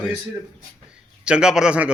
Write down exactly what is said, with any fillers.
ਇਸ ਚੰਗਾ ਪ੍ਰਦਰਸ਼ਨ